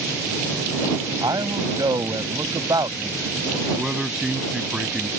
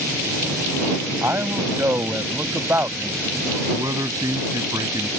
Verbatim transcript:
I will go and look about me. The weather seems to be breaking